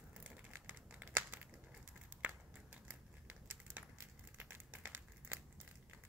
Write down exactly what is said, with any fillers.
(no speech)